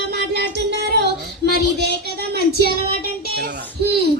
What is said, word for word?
మాట్లాడుతున్నారు మరి ఇదే కదా మంచి అలవాటు అంటే.